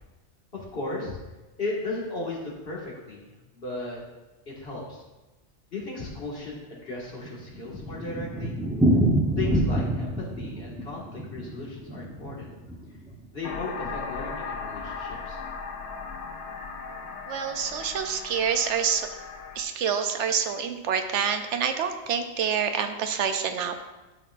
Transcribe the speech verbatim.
Of course, it doesn't always look perfectly, but it helps. Do you think schools should address social skills more directly? Things like empathy and conflict resolutions are important. They both affect learning and relationships. Well, social skills are so, skills are so important, and I don't think they're emphasized enough.